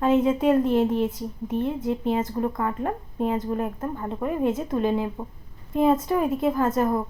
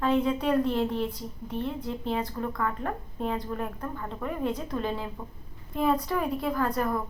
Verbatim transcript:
আর এই যে তেল দিয়ে দিয়েছি, দিয়ে যে পেঁয়াজগুলো কাটলাম পেঁয়াজগুলো একদম ভালো করে ভেজে তুলে নেব। পেঁয়াজটাও এদিকে ভাজা হোক।